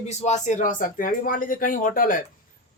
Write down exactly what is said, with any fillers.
विश्वास से रह सकते हैं। अभी मान लीजिए कहीं होटल है,